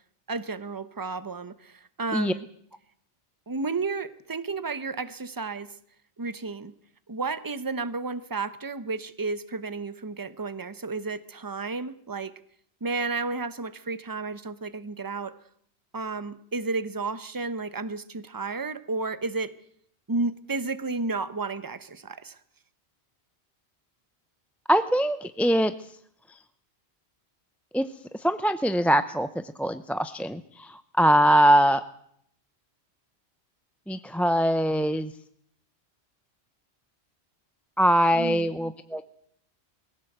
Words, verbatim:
a general problem. Yeah. Um, when you're thinking about your exercise routine, what is the number one factor which is preventing you from get going there? So is it time? Like, man, I only have so much free time. I just don't feel like I can get out. Um, is it exhaustion? Like I'm just too tired, or is it n- physically not wanting to exercise? I think it's it's sometimes it is actual physical exhaustion. Uh because I will Mm, be like